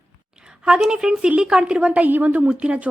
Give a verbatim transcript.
ಹಾಗೇನೆ ಫ್ರೆಂಡ್ಸ್, ಇಲ್ಲಿ ಕಾಣ್ತಿರುವಂತ ಈ ಒಂದು ಮುತ್ತಿನ